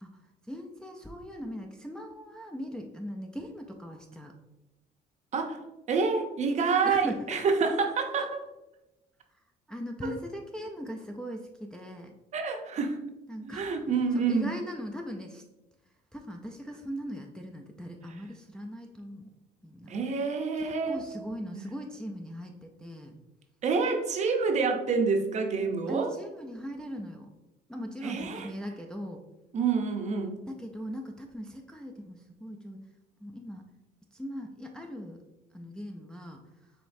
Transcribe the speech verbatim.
あ、全然そういうの見ない。スマホは見る、あのね、ゲームとかはしちゃう。あ、え、意外。あの、パズルゲームがすごい好きで、なんか、うんそう、意うん。外なの、多分ね、し多分私がそんなのやってるなんて誰、あまり知らないと思う、みんな。結構えすごいの、すごいチームに入ってて、ー、えー、チームでやってんですか、ゲームあのチを？ームに入れるのよ。まあ、もちろん匿名だけど、うんうんうん。だけど、なんか多分世界でもすごい上、もう今、いちまん、いや、あるあのゲームは、